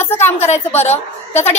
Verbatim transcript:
कसं काम करायचं बरं? त्यासाठी